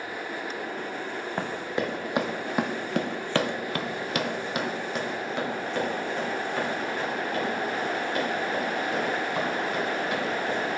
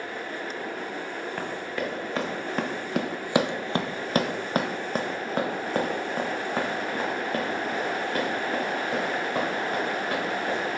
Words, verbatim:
(no speech)